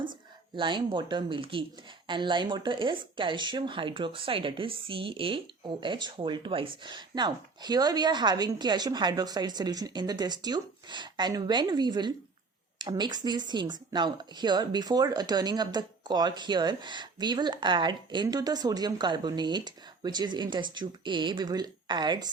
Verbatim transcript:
lime water milky, and lime water is calcium hydroxide, that is C A O H whole twice. Now here we are having calcium hydroxide solution in the test tube, and when we will mix these things, now here before uh, turning up the cork, here we will add into the sodium carbonate which is in test tube A, we will add